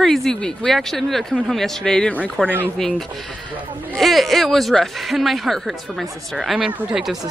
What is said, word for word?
Crazy week. We actually ended up coming home yesterday. I didn't record anything. It, it was rough, and my heart hurts for my sister. I'm in protective